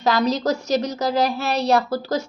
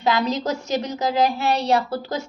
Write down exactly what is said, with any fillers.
family को stable कर रहे हैं या खुद को